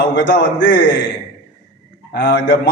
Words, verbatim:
அவங்க தான் வந்து இந்த